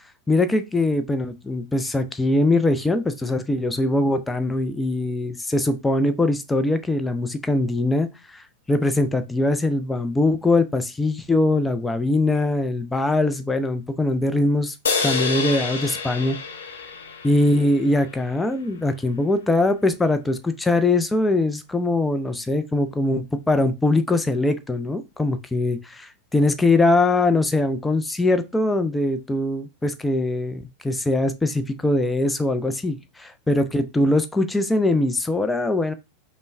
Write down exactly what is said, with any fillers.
Mira que, que, bueno, pues aquí en mi región, pues tú sabes que yo soy bogotano y, y se supone por historia que la música andina representativa es el bambuco, el pasillo, la guabina, el vals, bueno, un poco, ¿no?, de ritmos también heredados de España. Y, y acá, aquí en Bogotá, pues para tú escuchar eso es como, no sé, como, como un pu- para un público selecto, ¿no? Como que tienes que ir a, no sé, a un concierto donde tú, pues que, que sea específico de eso o algo así, pero que tú lo escuches en emisora, bueno.